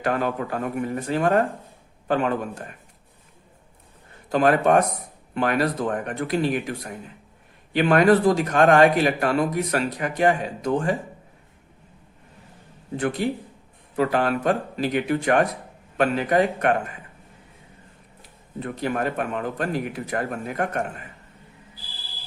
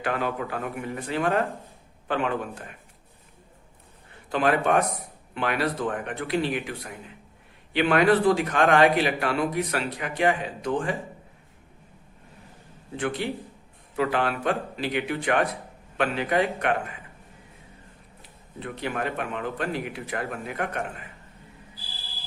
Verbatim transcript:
Electron और प्रोटॉनों के मिलने से ही हमारा परमाणु बनता है। तो हमारे पास माइनस दो आएगा जो कि निगेटिव साइन है। ये माइनस दो दिखा रहा है कि इलेक्ट्रॉनों की संख्या क्या है, दो है, जो कि प्रोटॉन पर निगेटिव चार्ज बनने का एक कारण है, जो कि हमारे परमाणु पर निगेटिव चार्ज बनने का कारण है।